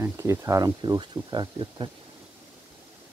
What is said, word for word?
Két-három kilós csukák jöttek.